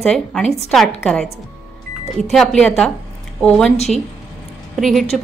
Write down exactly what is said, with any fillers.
आणि स्टार्ट करायचं। इथे आपली आता ओव्हनची प्रीहीटची